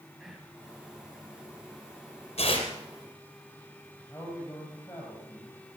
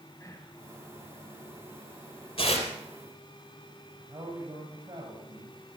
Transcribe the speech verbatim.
How are we going to travel?